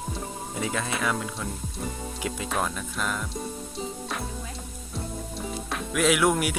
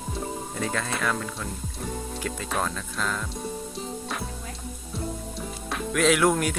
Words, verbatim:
อันนี้ก็ให้อ้ำเป็นคนเก็บไปก่อนนะครับวิไอ้ลูกนี้